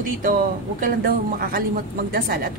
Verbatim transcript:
Dito, huwag ka lang daw makakalimot magdasal at